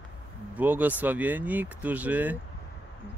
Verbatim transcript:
Błogosławieni, którzy